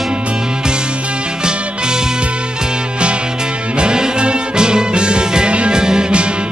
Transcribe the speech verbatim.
(no speech)